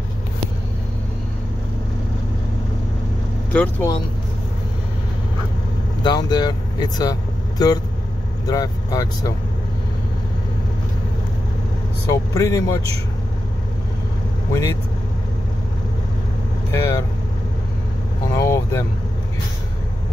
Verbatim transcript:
Third one down there, it's a third drive axle. So pretty much we need air on all of them.